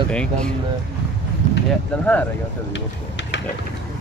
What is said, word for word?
Den, ja, den här är ganska dyr också.